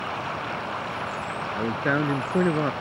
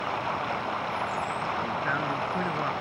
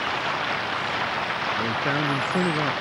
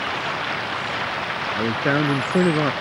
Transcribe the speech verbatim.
I was down in front of our